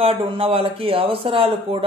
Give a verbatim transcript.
card ఉన్న వాళ్ళకి అవసరాలు కూడా